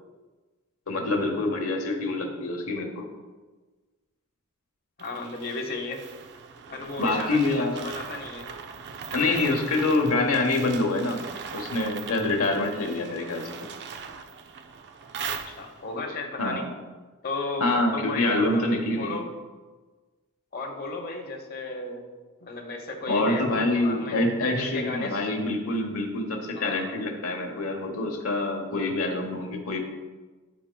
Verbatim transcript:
तो मतलब बिल्कुल बढ़िया सी ट्यून लगती है उसकी मेरे को। हाँ मतलब ये भी सही है, पर वो बाकी भी बनाता नहीं है। नहीं नहीं उसके तो गाने आने ही बंद हो गए ना, उसने शायद रिटायरमेंट ले लिया मेरे ख्याल से। होगा शायद, पता नहीं। हाँ तो हाँ, और क्योंकि कोई एल्बम तो निकली नहीं। बोलो, और बोलो भाई, जैसे मतलब ऐसा कोई और है तो भाई दिमाग में एड एड जिसके शीरन है गाने भाई, बिल्कुल बिल्कुल सबसे हाँ टैलेंटेड लगता है मेरे को यार वो तो, उसका कोई भी एल्बम ढूंढ के कोई